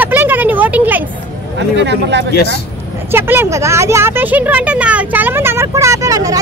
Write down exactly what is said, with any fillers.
చెప్పలేం కదండి voting lines. చెప్పలేం కదా, అది ఆపేసిండ్రు అంటే చాలా మంది అమర్ కూడా ఆపారు అన్నారు.